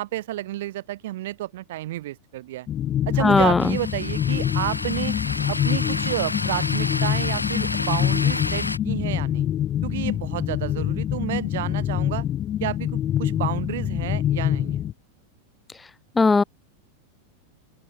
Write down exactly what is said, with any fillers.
वहाँ पे ऐसा लगने लग जाता है कि हमने तो अपना टाइम ही वेस्ट कर दिया है। अच्छा मुझे आप हाँ। ये बताइए कि आपने अपनी कुछ प्राथमिकताएँ या फिर बाउंड्री सेट की हैं या नहीं? क्योंकि ये बहुत ज़्यादा ज़रूरी तो मैं जानना चाहूँगा कि आपकी कु कुछ बाउंड्रीज़ हैं या नहीं है? अ